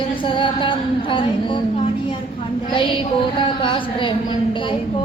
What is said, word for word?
सदा तन धन कई कोटा काश ब्रह्मंड